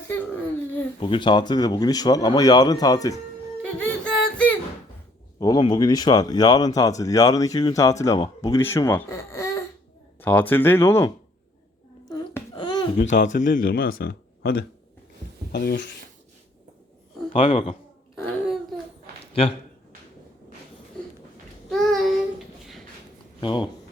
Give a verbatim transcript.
Bugün tatil değil, bugün iş var ama yarın tatil. Bugün tatil. Oğlum bugün iş var, yarın tatil. Yarın iki gün tatil ama. Bugün işim var. Tatil değil oğlum. Bugün tatil değil diyorum ha sana. Hadi. Hadi görüşürüz. Hadi bakalım. Gel. Gel oğlum.